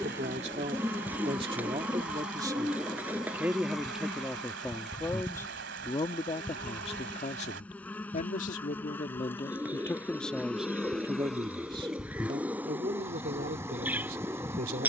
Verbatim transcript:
Branch Hill was directed legislator Katie having taken off her fine clothes, roamed about the house disconsolate, and Missus Woodward and Linda betook themselves to their needles. The room where the little babies was all